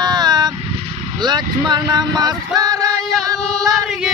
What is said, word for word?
ಲಕ್ಷ್ಮಣ ಮಾಸ್ತರ ಎಲ್ಲರಿಗೆ